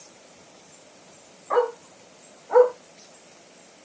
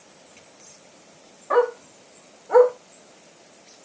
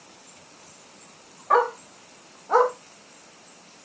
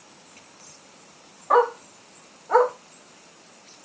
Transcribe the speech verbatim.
(no speech)